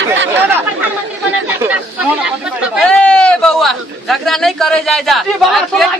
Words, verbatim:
ए बउआ झगड़ा नहीं करे जाए जा।